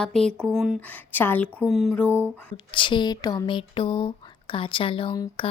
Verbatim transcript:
বেগুন, চাল কুমড়ো, উচ্ছে, টমেটো, কাঁচা লঙ্কা।